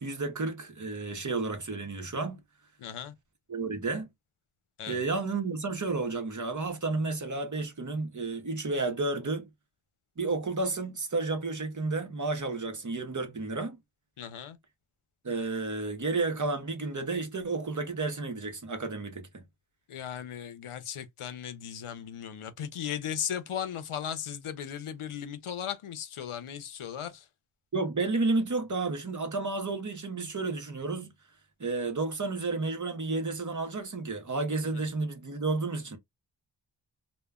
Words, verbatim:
yüzde kırk e, şey olarak söyleniyor şu an Aha, teoride. E, evet. yanılmıyorsam şöyle olacakmış abi. Haftanın mesela beş günün e, üç veya dördü bir okuldasın, staj yapıyor şeklinde maaş alacaksın yirmi dört bin lira. Aha. E, geriye kalan bir günde de işte okuldaki dersine gideceksin, akademideki de. Yani gerçekten ne diyeceğim bilmiyorum ya. Peki Y D S puanını falan sizde belirli bir limit olarak mı istiyorlar? Ne istiyorlar? Yok, belli bir limit yok da abi. Şimdi atama az olduğu için biz şöyle düşünüyoruz. E, doksan üzeri mecburen bir Y D S'den alacaksın ki. Hı A G S'de hı. şimdi biz dilde olduğumuz için